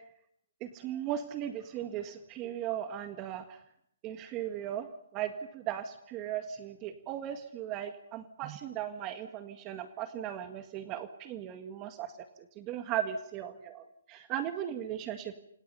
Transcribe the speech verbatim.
it's mostly between the superior and the inferior, like people that are superior to you. They always feel like I'm passing down my information, I'm passing down my message, my opinion, you must accept it. You don't have a say of your own. And even in relationship,